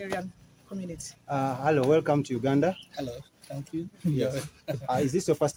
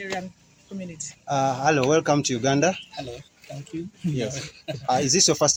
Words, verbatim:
community. Uh, hello, welcome to Uganda. Hello, thank you. Yes. uh, is this your first